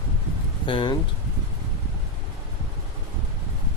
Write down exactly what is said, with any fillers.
and